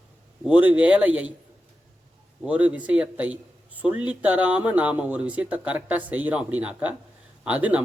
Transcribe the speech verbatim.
ஒரு வேலையை ஒரு விஷயத்தை சொல்லித்தராமல் நாம் ஒரு விஷயத்தை கரெக்டாக செய்கிறோம் அப்படின்னாக்கா அது நம்ம